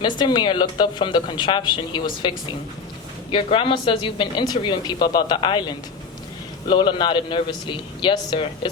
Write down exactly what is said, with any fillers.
Mister Meir looked up from the contraption he was fixing. Your grandma says you've been interviewing people about the island. Lola nodded nervously. Yes, sir. It's